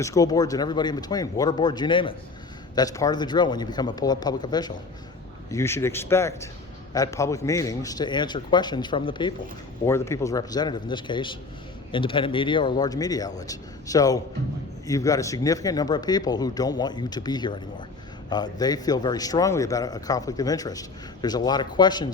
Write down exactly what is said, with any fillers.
the school boards and everybody in between, water boards, you name it. That's part of the drill when you become a public official. You should expect at public meetings to answer questions from the people or the people's representative, in this case, independent media or large media outlets. So you've got a significant number of people who don't want you to be here anymore. Uh, they feel very strongly about a, a conflict of interest. There's a lot of questions